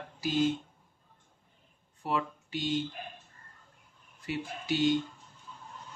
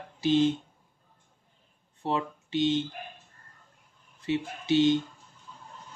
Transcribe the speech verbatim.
thirty, forty, fifty,